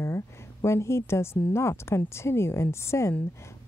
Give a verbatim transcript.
when he does not continue in sin,